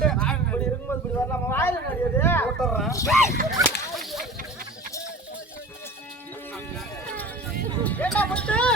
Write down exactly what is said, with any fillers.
இப்படி இருக்கும்போது இப்படி வரலாமா வாயில நடியது ஓட்டறேன் என்ன முட்டு